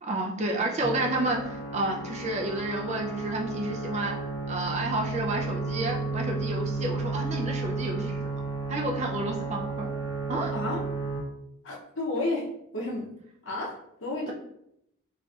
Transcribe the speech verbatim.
啊，对，而且我感觉他们，呃，就是有的人问，就是他们平时喜欢，呃，爱好是玩手机，玩手机游戏。我说啊，那你的手机游戏是什么？他就给我看俄罗斯方块。啊啊，那我也为什么啊？那我也